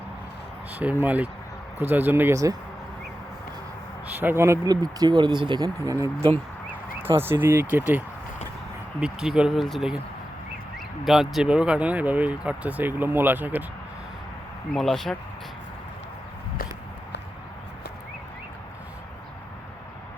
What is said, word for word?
সেই মালিক খোঁজার জন্য গেছে। শাক অনেকগুলো বিক্রি করে দিয়েছে, দেখেন এখানে একদম কাঁচি দিয়ে কেটে বিক্রি করে ফেলছে। দেখেন গাছ যেভাবে কাটে না এভাবে কাটতেছে। এগুলো মোলা শাকের মোলা শাক।